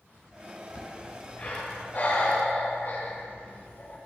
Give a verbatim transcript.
(no speech)